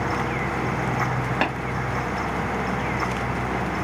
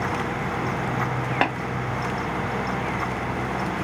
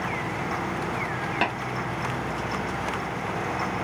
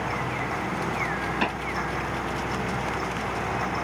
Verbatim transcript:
(no speech)